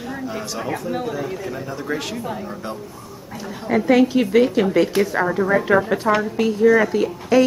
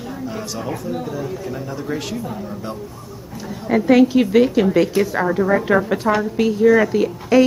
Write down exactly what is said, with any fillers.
Uh, so hopefully we're going to get another great shoot under our belt. And thank you, Vic. And Vic is our director of photography here at the